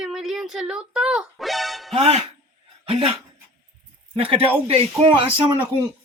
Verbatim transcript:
Million sa loto. Ha? Hala. Nakadaog day ko. Asa man akong